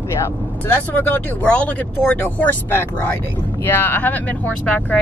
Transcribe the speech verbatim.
Yeah. So that's what we're going to do. We're all looking forward to horseback riding. Yeah, I haven't been horseback riding